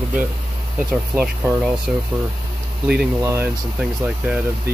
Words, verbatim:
A little bit. That's our flush card also for bleeding the lines and things like that of the